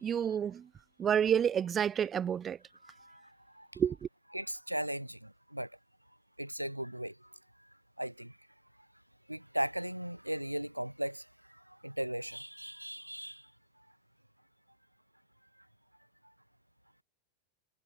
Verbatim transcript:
you were really excited about it? It's challenging, but it's a good way, I think. We're tackling a really complex integration.